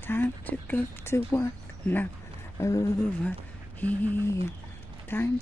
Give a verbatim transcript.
Time to go to work now. Over here. Time